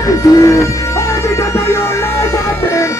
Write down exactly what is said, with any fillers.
Every day of your life, I think